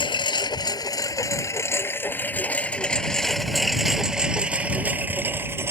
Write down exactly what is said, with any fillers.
(no speech)